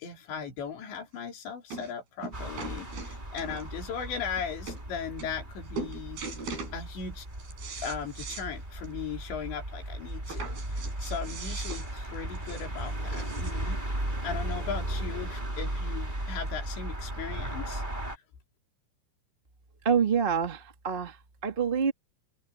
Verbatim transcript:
if I don't have myself set up properly and I'm disorganized, then that could be a huge um, deterrent for me showing up like I need to. So I'm usually pretty good about that. Mm-hmm. I don't know about you if, if you have that same experience. Oh yeah, uh, I believe